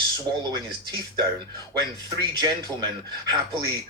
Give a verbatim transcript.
swallowing his teeth down when three gentlemen happily